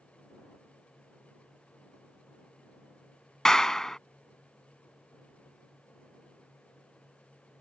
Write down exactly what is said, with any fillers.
(no speech)